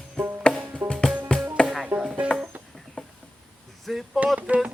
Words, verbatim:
যে পথে